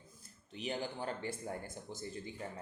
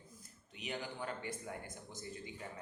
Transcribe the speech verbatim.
तो ये अगर तुम्हारा बेस लाइन है, सपोज ये जो दिख रहा है